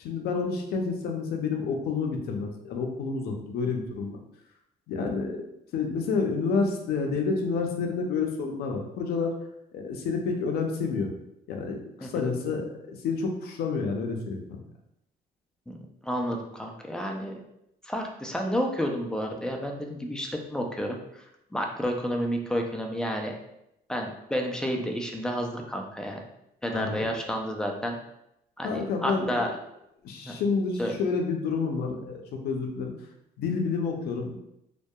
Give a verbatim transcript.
Şimdi ben onu şikâyet etsem mesela benim okulumu bitirmez. Yani okulum uzatır. Böyle bir durum var. Yani işte mesela üniversite, yani devlet üniversitelerinde böyle sorunlar var. Hocalar e, seni pek önemsemiyor. Yani Hı hı. kısacası seni çok puşlamıyor yani öyle söyleyeyim sana. Hımm, anladım kanka. Yani farklı. Sen ne okuyordun bu arada ya? Ben dediğim gibi işletme okuyorum. Makroekonomi, mikroekonomi yani ben benim şeyim de işim de hazır kanka yani. Peder de Ha, yaşlandı zaten. Hani kanka ben hatta heh, şimdi söyle. şöyle bir durumum var. E, Çok özür dilerim. Dil bilimi okuyorum.